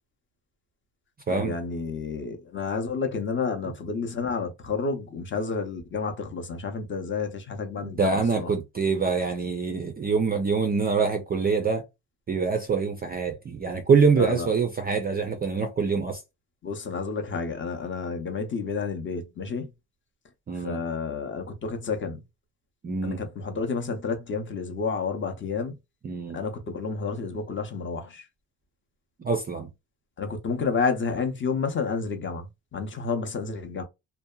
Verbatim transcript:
فاهم؟ يعني انا عايز اقول لك ان انا انا فاضل لي سنه على التخرج، ومش عايز الجامعه تخلص. انا مش عارف انت ازاي تعيش حياتك بعد ده الجامعه انا الصراحه. كنت بقى يعني يوم اليوم ان انا رايح الكليه ده بيبقى اسوأ يوم في حياتي، يعني كل يوم بيبقى لا اسوأ لا، يوم في حياتي عشان احنا كنا بنروح كل يوم اصلا. بص انا عايز اقول لك حاجه. انا انا جامعتي بعيد عن البيت ماشي. امم. فانا كنت واخد سكن. انا امم. كانت محاضراتي مثلا ثلاث ايام في الاسبوع او اربع ايام. امم. انا كنت بقول لهم محاضرات الاسبوع كلها عشان ما اروحش. اصلا. انا كنت ممكن ابقى قاعد زهقان في يوم مثلا انزل الجامعه، ما عنديش محاضرات بس انزل الجامعه.